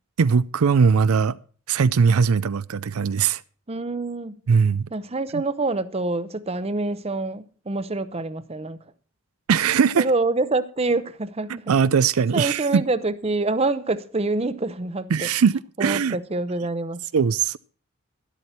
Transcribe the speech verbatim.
え、僕はもうまだ最近見始めたばっかって感じです。うーん。うん。なんか最初の方だと、ちょっとアニメーション面白くありません、なんか。すごい大げさっていうか、なんか、ああ、確かに。最初見たとき、あ、なんかちょっとユニークだなって思った記憶があります。そうっす。